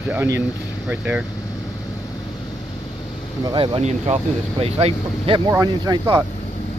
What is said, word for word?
The onions right there. But I have onions all through this place. I have more onions than I thought.